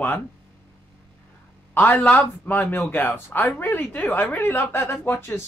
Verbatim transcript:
one. I love my Milgauss. I really do. I really love that. That watch is